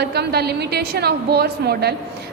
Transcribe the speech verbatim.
overcome the limitation of Bohr's model